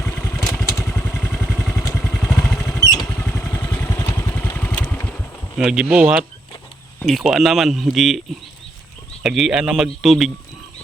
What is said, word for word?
nga gibuhat gikuan naman gi agian na magtubig